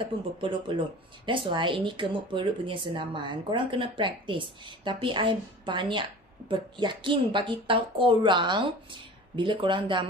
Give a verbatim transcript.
ataupun berpeluh-peluh. That's why ini kemuk perut punya senaman. Korang kena practice. Tapi I banyak yakin bagi tahu korang, bila korang dah